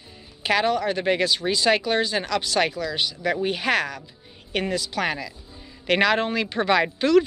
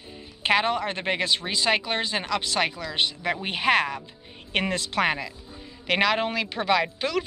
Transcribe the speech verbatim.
Cattle are the biggest recyclers and upcyclers that we have in this planet. They not only provide food